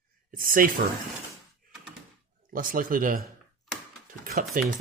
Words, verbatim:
It's safer, less likely to, to cut things